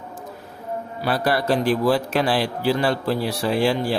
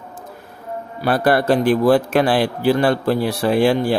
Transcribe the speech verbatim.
maka akan dibuatkan ayat jurnal penyesuaian